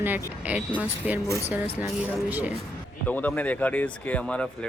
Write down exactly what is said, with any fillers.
Atmosphere બહુ સરસ લાગી રહ્યું છે. તો હું તમને દેખાડીશ કે અમારા ફ્લેટ